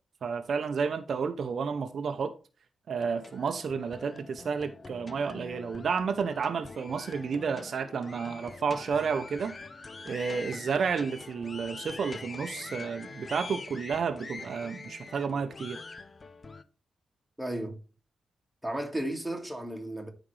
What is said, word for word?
ففعلا زي ما انت قلت، هو انا المفروض احط آه، في مصر نباتات بتستهلك آه، ميه قليله، وده عامه اتعمل في مصر الجديده ساعه لما رفعوا الشوارع وكده. آه، الزرع اللي في الرصيفه اللي في النص آه، بتاعته كلها بتبقى مش محتاجه ميه كتير. ايوه. انت عملت ريسيرش عن النبات